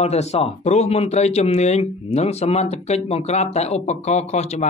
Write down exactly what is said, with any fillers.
แต่สอบรู้มนตรีจำเนียงนังสมานตะกิจบังคับแต่อุปกรณ์ข้อฉบับ